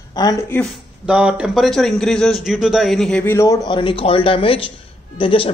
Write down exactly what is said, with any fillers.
And if the temperature increases due to the any heavy load or any coil damage, then just